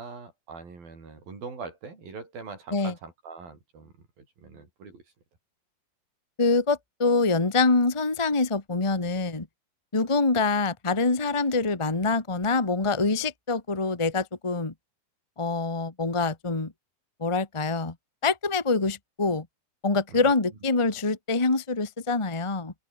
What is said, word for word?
아니면은 운동 갈 때 이럴 때만 잠깐 네. 잠깐 좀 요즘에는 뿌리고 있습니다. 그것도 연장선상에서 보면은 누군가 다른 사람들을 만나거나 뭔가 의식적으로 내가 조금 어 뭔가 좀 뭐랄까요? 깔끔해 보이고 싶고 뭔가 음. 그런 느낌을 줄 때 향수를 쓰잖아요.